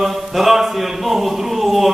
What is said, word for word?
на расі одного, другого.